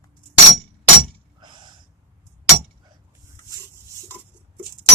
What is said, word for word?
(no speech)